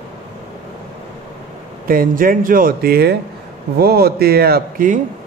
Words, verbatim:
tangent जो होती है वो होती है आपकी